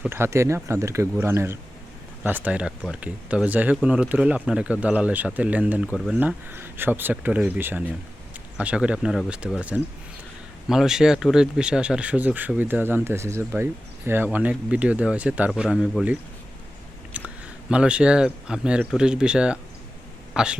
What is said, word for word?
Foot হাতে এনে আপনাদেরকে ঘোরানোর রাস্তায় রাখবো আর কি। তবে যাই হোক অনুরোধ রইল আপনারা কেউ দালালের সাথে লেনদেন করবেন না সব সেক্টরের বিষয় নিয়ে। আশা করি আপনারা বুঝতে পারছেন। মালয়েশিয়া ট্যুরিস্ট ভিসা আসার সুযোগ সুবিধা জানতে এসেছে ভাই, অনেক ভিডিও দেওয়া হয়েছে, তারপর আমি বলি মালয়েশিয়া আপনার ট্যুরিস্ট ভিসা আসলে